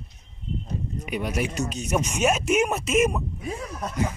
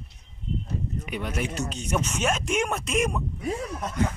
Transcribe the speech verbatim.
Eh, bazay togiza. Vuya tema tema.